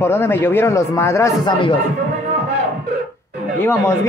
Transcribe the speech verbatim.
por donde me llovieron los madrazos, amigos. Íbamos bien.